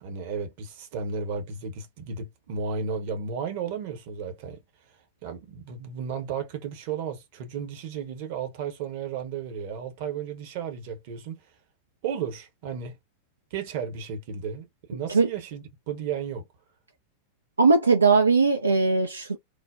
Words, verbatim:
Hani evet bir sistemleri var. Biz de gis- gidip muayene ol. Ya muayene olamıyorsun zaten. Yani bu- bundan daha kötü bir şey olamaz. Çocuğun dişi çekecek altı ay sonraya randevu veriyor. Ya. altı ay boyunca dişi ağrıyacak diyorsun. Olur. Hani geçer bir şekilde. E, Nasıl Evet. yaşayacak bu diyen yok. Ama tedaviyi, eee, şu